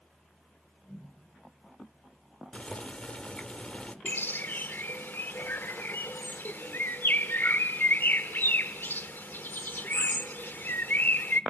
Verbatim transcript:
(no speech)